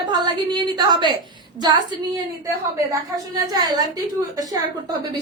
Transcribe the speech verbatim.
ভালো লাগে নিয়ে নিতে হবে, জাস্ট নিয়ে নিতে হবে, দেখাশোনা চাই লাইভটি একটু শেয়ার করতে হবে।